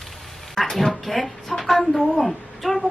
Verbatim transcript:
아, 이렇게 석관동 쫄복